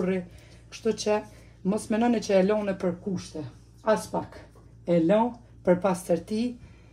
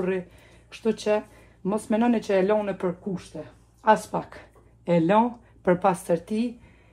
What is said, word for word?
Kështu që mos menoni që e lone për kushte. As pak. E lon për pastërti